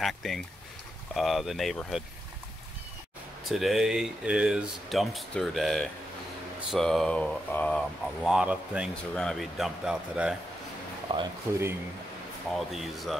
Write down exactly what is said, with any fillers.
acting uh, the neighborhood. Today is dumpster day, so um, a lot of things are going to be dumped out today, uh, including all these uh,